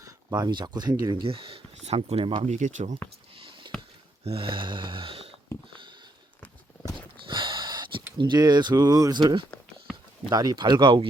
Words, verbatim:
마음이 자꾸 생기는 게 상꾼의 마음이겠죠. 아, 이제 슬슬 날이 밝아오기